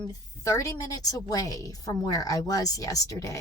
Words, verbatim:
thirty minutes away from where I was yesterday.